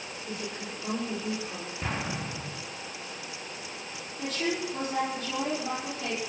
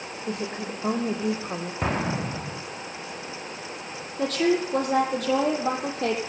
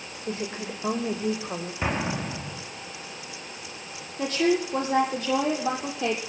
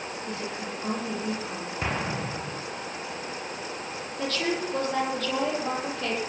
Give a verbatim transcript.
if it could only be called home. The truth was that the joy of Buckle Cake